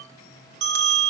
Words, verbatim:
(no speech)